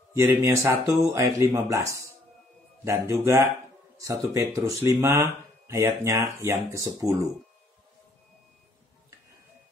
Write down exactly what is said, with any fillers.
Yeremia satu ayat lima belas. Dan juga satu Petrus lima ayatnya yang kesepuluh.